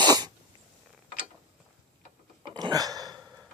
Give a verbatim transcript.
(no speech)